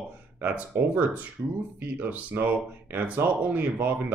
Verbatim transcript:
That's over two feet of snow, and it's not only involving the